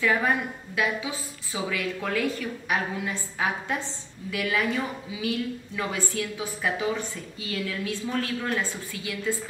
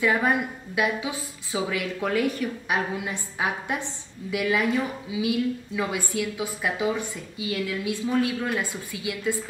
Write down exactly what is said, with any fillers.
Traban datos sobre el colegio, algunas actas del año mil novecientos catorce, y en el mismo libro, en las subsiguientes